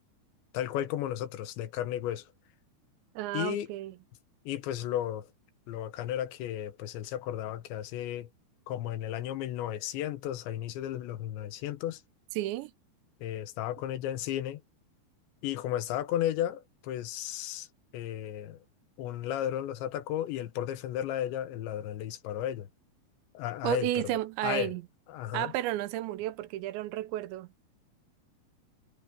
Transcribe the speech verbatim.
tal cual como nosotros, de carne y hueso. Ah, ok. Y, y pues lo, lo bacano era que pues él se acordaba que hace como en el año mil novecientos, a inicios de los mil novecientos, Sí. eh, estaba con ella en cine y como estaba con ella, pues eh, un ladrón los atacó y él por defenderla a ella, el ladrón le disparó a ella, a, a O- él, y se, perdón, a a él. él. Ah, Ajá. pero no se murió porque ya era un recuerdo.